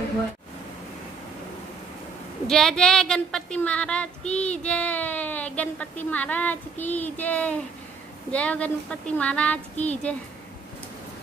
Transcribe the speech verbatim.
जय जय गणपति महाराज की जय, गणपति महाराज की जय, जय गणपति महाराज की जय।